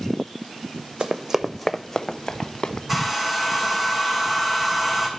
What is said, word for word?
(no speech)